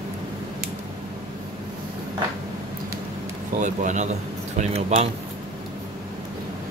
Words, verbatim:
followed by another twenty mil bung.